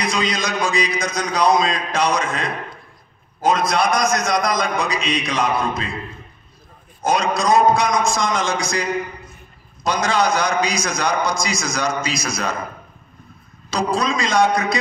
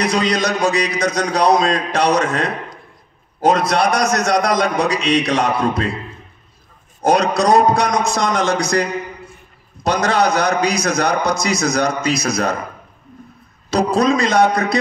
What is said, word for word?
जो ये लगभग एक दर्जन गांव में टावर हैं और ज्यादा से ज्यादा लगभग एक लाख रुपए और क्रॉप का नुकसान अलग से पंद्रह हजार बीस हजार पच्चीस हजार तीस हजार तो कुल मिलाकर के